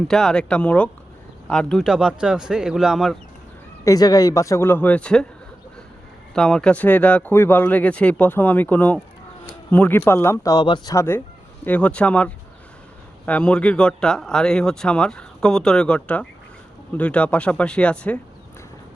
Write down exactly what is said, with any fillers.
তিনটা আর একটা মোরগ আর দুইটা বাচ্চা আছে, এগুলো আমার এই জায়গায় বাচ্চাগুলো হয়েছে। তো আমার কাছে এটা খুবই ভালো লেগেছে, এই প্রথম আমি কোনো মুরগি পাললাম, তাও আবার ছাদে। এই হচ্ছে আমার মুরগির ঘরটা আর এই হচ্ছে আমার কবুতরের ঘরটা, দুইটা পাশাপাশি আছে।